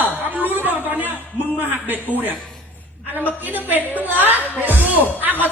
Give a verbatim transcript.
มึงรู้หรือเปล่าตอนเนี้ยมึงมาหักเบ็ดกูเนี่ยอันนั้นเมื่อกี้จะเบ็ดมึงเหรอเบ็ดกู